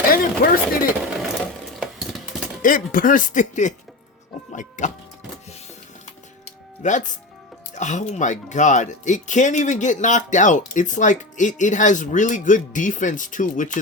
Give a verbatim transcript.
And it bursted it! It bursted it! Oh my god. That's... Oh my god. It can't even get knocked out. It's like, it, it has really good defense too, which is